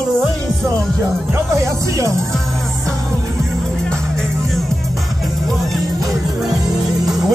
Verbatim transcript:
The rain songs, y'all. Y'all go ahead, I see y'all.